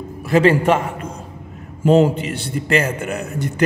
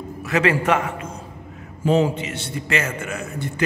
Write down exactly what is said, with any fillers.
rebentado, montes de pedra, de